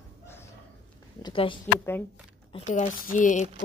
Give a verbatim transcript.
guys ये paint, guys ये एक